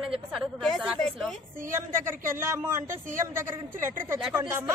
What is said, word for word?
చెప్పేసి అడుగుతున్నారు సీఎం దగ్గరికి వెళ్ళాము అంటే సీఎం దగ్గర నుంచి లెటర్ తెచ్చుకుంటాము.